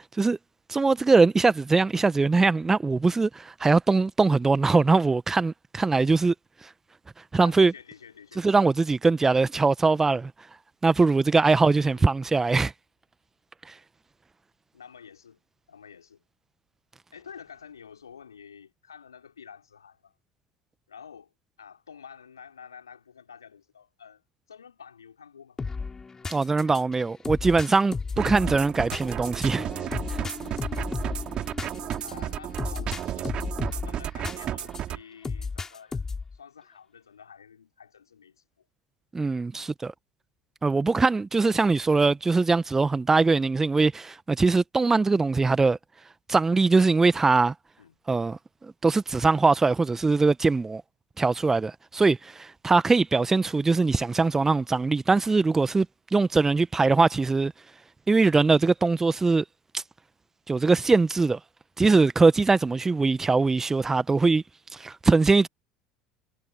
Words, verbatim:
就是这么这个人一下子这样，一下子又那样，那我不是还要动动很多脑？那我看看来就是浪费，就是让我自己更加的焦躁罢了。那不如这个爱好就先放下来。那么也是，那么也是。哎，对了，刚才你有说过你看了那个《碧蓝之海》嘛？然后啊，动漫的那那那那个部分大家都知道，呃，真人版你有看过吗？哦，真人版我没有，我基本上不看真人改编的东西。嗯，是的，呃，我不看，就是像你说的，就是这样子哦。很大一个原因是因为，呃，其实动漫这个东西它的张力，就是因为它，呃，都是纸上画出来，或者是这个建模调出来的，所以它可以表现出就是你想象中那种张力。但是如果是用真人去拍的话，其实因为人的这个动作是有这个限制的，即使科技再怎么去微调维修，它都会呈现一种